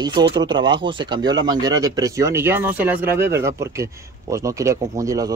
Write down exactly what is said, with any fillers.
Hizo otro trabajo, se cambió la manguera de presión y ya no se las grabé, ¿verdad? Porque pues no quería confundir las dos.